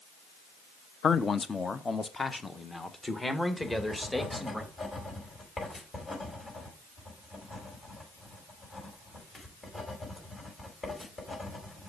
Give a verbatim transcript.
Turned once more, almost passionately now, to hammering together stakes and ring.